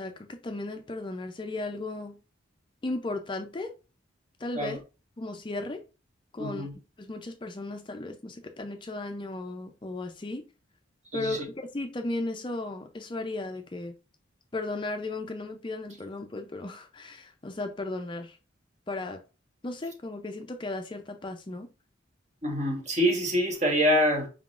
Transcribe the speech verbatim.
Creo que también el perdonar sería algo importante, tal Claro. vez, como cierre Ujú. con, pues, muchas personas, tal vez, no sé, que te han hecho daño o o así. Sí, sí, Pero creo sí. que sí, también eso eso haría de que perdonar, digo, aunque no me pidan el perdón, pues, pero, o sea, perdonar para, no sé, como que siento que da cierta paz, ¿no? Ujú. Sí, sí, sí, estaría